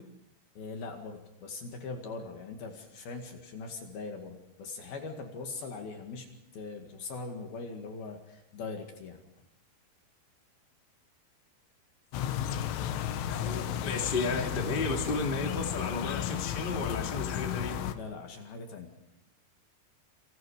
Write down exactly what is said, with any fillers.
إيه لا برضه، بس انت كده بتقرب يعني، انت ف- فاهم في في نفس الدايره برضه، بس حاجه انت بتوصل عليها، مش بت... بتوصلها بالموبايل اللي هو دايركت يعني. ماشي يعني، طب هي مسؤولة إن هي توصل على الموبايل عشان تشحنه ولا عشان حاجة تانية؟ لا لا، عشان حاجه تانية.